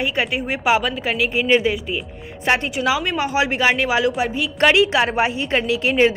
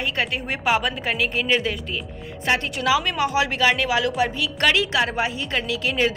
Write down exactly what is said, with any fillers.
करते हुए पाबंद करने के निर्देश दिए। साथ ही चुनाव में माहौल बिगाड़ने वालों पर भी कड़ी कार्रवाई करने के निर्देश